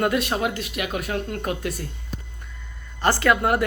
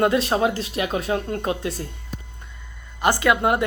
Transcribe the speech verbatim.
আপনাদের সবার দৃষ্টি আকর্ষণ করতেছি। আজকে আপনারা